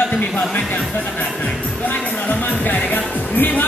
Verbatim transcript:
จะมีความแม่นยำขนาดไหนก็ให้พวกเรามั่นใจนะครับมี